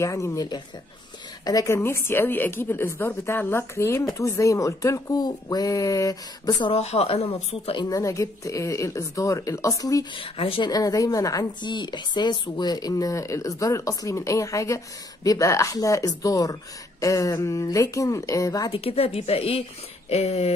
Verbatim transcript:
يعني من الاخر. انا كان نفسي قوي اجيب الاصدار بتاع اللا كريم زي ما قلت لكم، وبصراحه انا مبسوطه ان انا جبت الاصدار الاصلي، علشان انا دايما عندي احساس وان الاصدار الاصلي من اي حاجه بيبقى احلى اصدار، لكن بعد كده بيبقى ايه